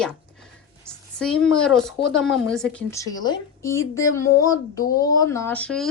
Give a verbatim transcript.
З цими розходами ми закінчили. Ідемо до наших